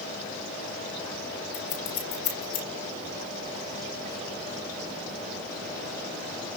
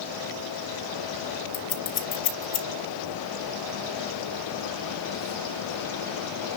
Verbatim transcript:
(no speech)